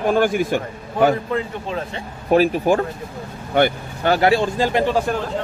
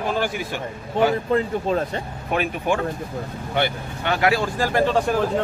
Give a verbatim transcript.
পনেরো সিরিজৰ four into four আছে four into four হয় গাড়ী অৰিজিনেল পেণ্টত আছে